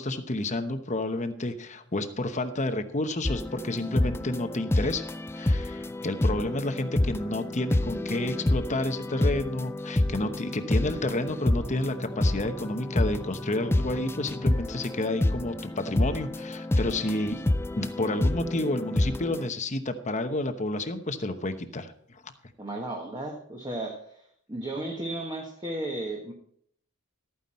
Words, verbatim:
estás utilizando, probablemente o es por falta de recursos o es porque simplemente no te interesa. El problema es la gente que no tiene con qué explotar ese terreno, que, no t- que tiene el terreno pero no tiene la capacidad económica de construir algo ahí, pues simplemente se queda ahí como tu patrimonio. Pero si por algún motivo el municipio lo necesita para algo de la población, pues te lo puede quitar. Qué mala onda. O sea, yo me inclino más que